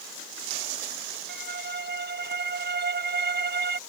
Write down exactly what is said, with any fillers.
(no speech)